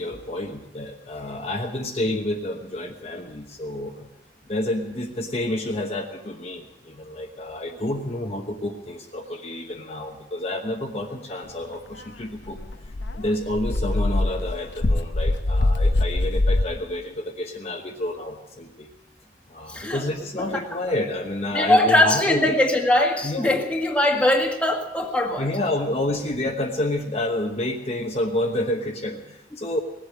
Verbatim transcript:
your point that uh, I have been staying with a joint family, so there's a this, the same issue has happened to me. Even like uh, I don't know how to cook things properly even now because I have never gotten chance or opportunity to cook. There's always someone or other at the home, right? Uh, if I even if I try to get into the kitchen, I'll be thrown out simply uh, because it is not required. I mean, uh, They I, don't I trust have you in to the cook. kitchen, right? Yeah, They think you might burn it up or what? yeah, ob- obviously they are concerned if I'll break things or burn the kitchen. So